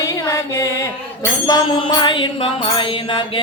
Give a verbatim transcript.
இன்பமுமாய் இன்பமாயினர்கே